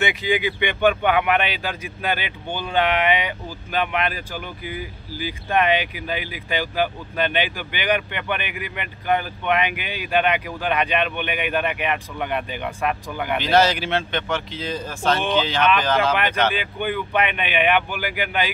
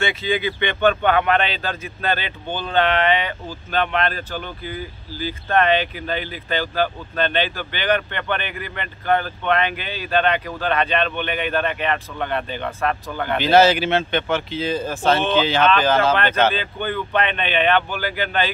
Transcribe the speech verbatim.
देखिए कि पेपर पर हमारा इधर जितना रेट बोल रहा है उतना मान के चलो कि लिखता है कि नहीं लिखता है, उतना उतना नहीं तो बगैर पेपर एग्रीमेंट कर पाएंगे। इधर आके उधर हजार बोलेगा, इधर आके आठ सौ लगा देगा, सात सौ लगा देगा। बिना एग्रीमेंट पेपर किए साइन किए यहाँ पे आना बेकार है। कोई उपाय नहीं है। आप बोलेंगे नहीं